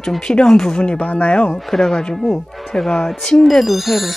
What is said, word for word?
좀 필요한 부분이 많아요. 그래가지고 제가 침대도 새로